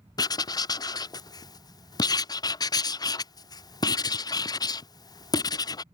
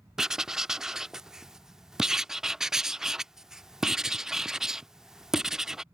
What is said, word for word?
(no speech)